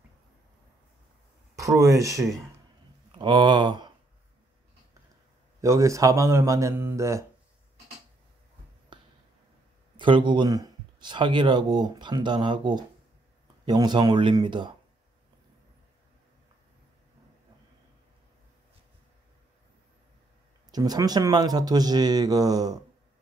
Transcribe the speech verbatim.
프로의 시. 아, 여기 사망을 만났는데 결국은 사기라고 판단하고 영상 올립니다. 지금 삼십만 사토시가